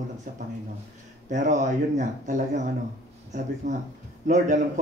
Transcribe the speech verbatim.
lang sa Panginoon. Pero yun nga, talagang ano, sabi ko nga, Lord, alam ko